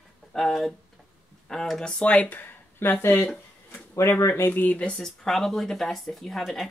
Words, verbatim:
uh, uh, the swipe method, whatever it may be, this is probably the best if you have an